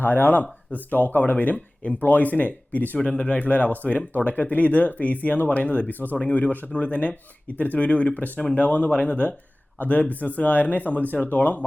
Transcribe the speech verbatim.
ധാരാളം സ്റ്റോക്ക് അവിടെ വരും, എംപ്ലോയീസിനെ പിരിച്ചുവിടേണ്ടതായിട്ടുള്ള ഒരു അവസ്ഥ വരും. തുടക്കത്തിൽ ഇത് ഫേസ് ചെയ്യാന്ന് പറയുന്നത്, ബിസിനസ് തുടങ്ങി ഒരു വർഷത്തിനുള്ളിൽ തന്നെ ഇത്തരത്തിലൊരു ഒരു പ്രശ്നം ഉണ്ടാവുക എന്ന് പറയുന്നത് അത് ബിസിനസ്സുകാരനെ സംബന്ധിച്ചിടത്തോളം